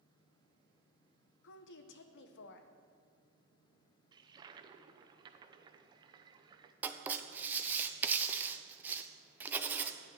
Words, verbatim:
Whom do you take me for?